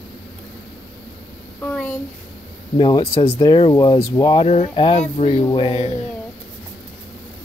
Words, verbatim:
On. No, it says there was water everywhere. everywhere.